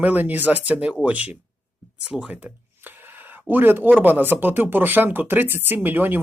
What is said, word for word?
Милені застяни очі. Слухайте. Уряд Орбана заплатив Порошенку тридцять сім мільйонів